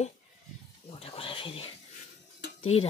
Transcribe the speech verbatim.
एउटा कुरा फेरि त्यही